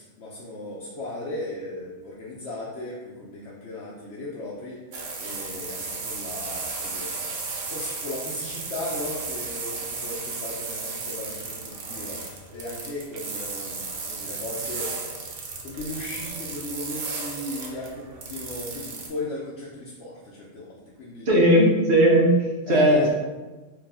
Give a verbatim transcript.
ma sono squadre organizzate con dei campionati veri e propri e con la, con la fisicità, no? che è stata veramente sportiva e anche con le volte con delle uscite, con dei momenti anche un pochino fuori dal concetto di sport certe volte. Quindi, sì, sì, cioè, eh,